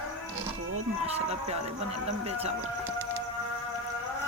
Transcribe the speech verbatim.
बहुत माशाल्लाह प्यारे बने, लंबे चावल।